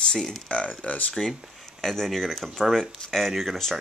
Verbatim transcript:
scene, uh, uh, screen, and then you're going to confirm it, and you're going to start